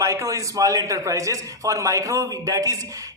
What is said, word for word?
micro and small enterprises. For micro, that is